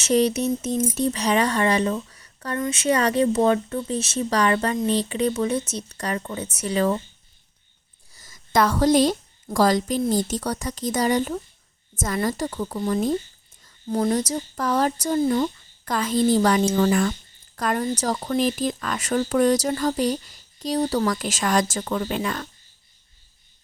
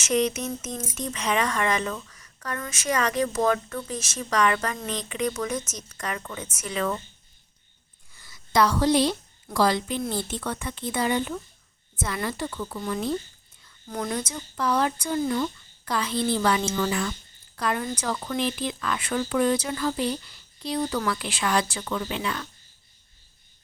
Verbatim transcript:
সেই দিন তিনটি ভেড়া হারালো, কারণ সে আগে বড্ড বেশি বারবার নেকড়ে বলে চিৎকার করেছিল। তাহলে গল্পের নীতি কথা কী দাঁড়ালো জানো তো খুকুমণি? মনোযোগ পাওয়ার জন্য কাহিনী বানিও না, কারণ যখন এটির আসল প্রয়োজন হবে কেউ তোমাকে সাহায্য করবে না।